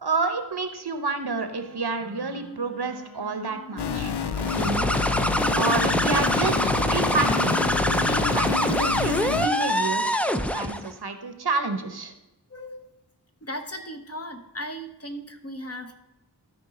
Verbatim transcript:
Uh, it makes you wonder if we are really progressed all that much. Or if we are just reacting to and societal challenges. That's a deep thought. I think we have